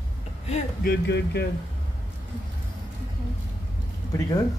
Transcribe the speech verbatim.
Good, good, good. Pretty good?